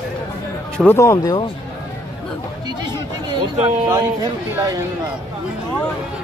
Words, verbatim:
शुरू तो होंगे हो।